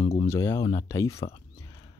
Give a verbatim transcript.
mazungumzo yao na taifa